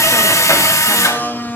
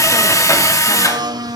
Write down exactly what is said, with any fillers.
(no speech)